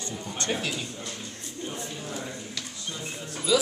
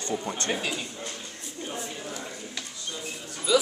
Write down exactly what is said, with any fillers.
four point two.